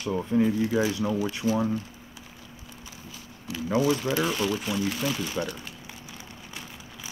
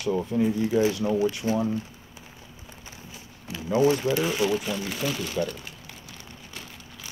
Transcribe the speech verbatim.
So if any of you guys know which one you know is better or which one you think is better.